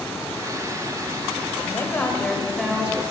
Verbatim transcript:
They got there without